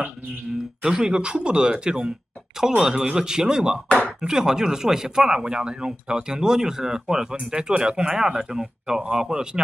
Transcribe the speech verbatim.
嗯，得出一个初步的这种操作的时候一个结论吧。你最好就是做一些发达国家的这种股票，顶多就是或者说你再做点东南亚的这种股票啊，或者新加